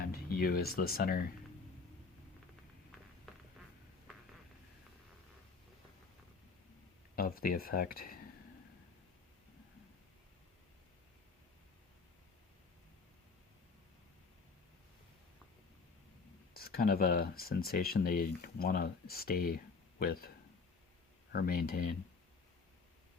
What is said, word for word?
and U is the center. Of the effect. It's kind of a sensation that you want to stay with or maintain.